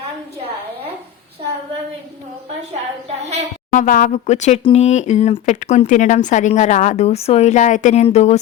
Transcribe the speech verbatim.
మా బాబుకు చట్నీ పెట్టుకొని తినడం సరిగా రాదు. సో ఇలా అయితే నేను దోశ